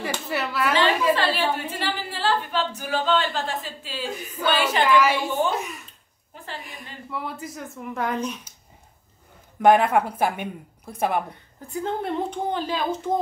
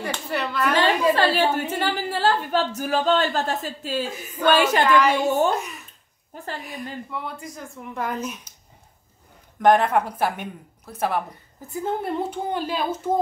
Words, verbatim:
Nan salye tout. Ti nan men la vi pas djou pas elle pas accepter. Ouais, chate pour. On salye même. Maman ti chose pour me parler. Bah na fa pour ça même. Pour que ça va bon. Ti nan men mouton en l'air ou toi